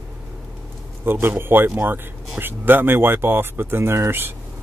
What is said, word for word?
A little bit of a white mark, which that may wipe off, but then there's